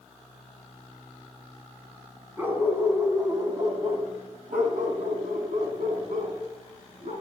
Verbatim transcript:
(no speech)